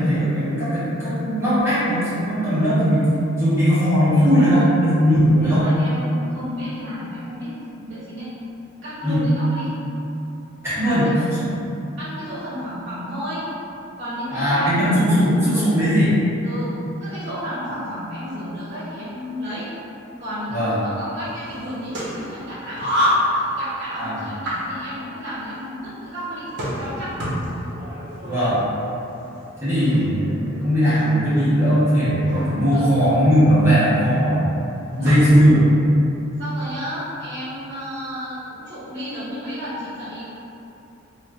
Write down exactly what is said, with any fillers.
thấy mình các cái các ngóc ngách nó sẽ nó tầng nấc, thì mình dùng cái khòi phun lửa để dùng lửa để Thường đốt. là em không biết làm, em không biết vệ sinh ấy. Cắt luôn cái Ừm, gốc đi. cắt luôn à? Cắt cắt cái chỗ phần phẳng phẳng thôi. Còn những cái À, cái phần sụp sụp sụp sụp đấy gì? ừ, cứ cái chỗ nào nó phẳng phẳng mà em rửa được ấy thì em lấy. Còn những cái chỗ Vâng. mà góc ngách ấy bình thường như chị thì em cắt cả. Cắt cả hoặc À, là em làm thì em cứ làm thì em đứt cái góc nó đi cho chắc. vâng. Thế thì không biết làm cái gì nữa không, phiền còn phải mua Ừ. khò mua nửa về kho dây dưa. Xong rồi nhá, em ờ, cũng trụng đi được như mấy lần chị dạy.